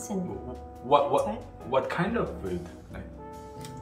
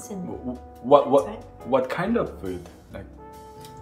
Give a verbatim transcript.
What what what kind of food? Like